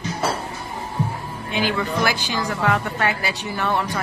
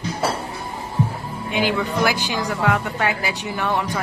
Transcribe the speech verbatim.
Any reflections about the fact that you know, I'm sorry.